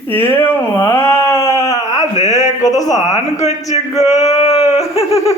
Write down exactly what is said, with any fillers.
এ মা, দেখো কত স্নান করছে গো।